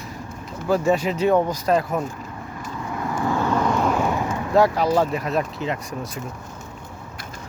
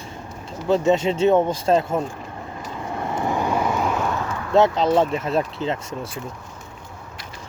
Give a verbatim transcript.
দেশের যে অবস্থা এখন, যাক আল্লাহ দেখা যাক কি রাখছে নসিবে।